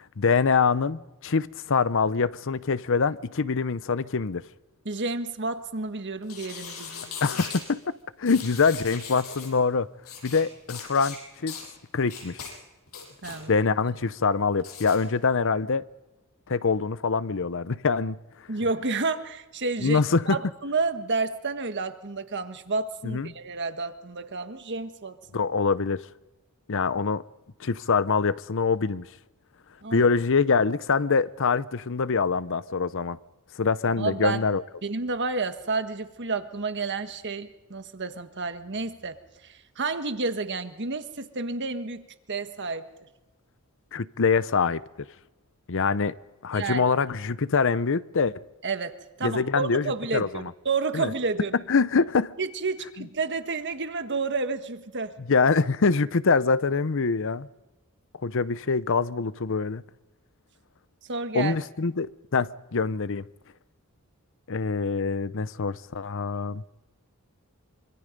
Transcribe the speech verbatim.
D N A'nın çift sarmal yapısını keşfeden iki bilim insanı kimdir? James Watson'ı biliyorum, diğerini bilmiyorum. Güzel, James Watson doğru. Bir de Francis Crick'miş. Ha. D N A'nın çift sarmal yapısı. Ya önceden herhalde tek olduğunu falan biliyorlardı yani. Yok ya, şey James Nasıl? Watson'ı dersten öyle aklımda kalmış. Hı Watson hı. diye herhalde aklımda kalmış. James Watson. Da olabilir. Yani onu çift sarmal yapısını o bilmiş. Aynen. Biyolojiye geldik. Sen de tarih dışında bir alandan sor o zaman. Sıra sende. Ama Gönder ben bakalım. benim de var ya, sadece full aklıma gelen şey, nasıl desem, tarih. Neyse. Hangi gezegen Güneş sisteminde en büyük kütleye sahiptir? Kütleye sahiptir. Yani hacim Yani olarak Jüpiter en büyük de evet, tamam, gezegen doğru diyor kabul Jüpiter o zaman. ediyorum. Doğru Değil mi? kabul ediyorum. Hiç hiç kütle detayına girme, doğru, evet, Jüpiter. Yani Jüpiter zaten en büyüğü ya. Koca bir şey, gaz bulutu böyle. Sor Onun gel. üstünde ha, göndereyim. Ee, ne sorsam?